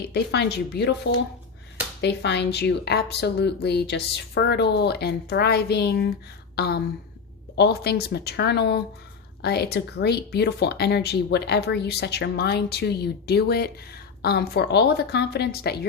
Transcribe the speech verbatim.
They find you beautiful. They find you absolutely just fertile and thriving, um, all things maternal. Uh, it's a great, beautiful energy. Whatever you set your mind to, you do it. Um, for all of the confidence that you're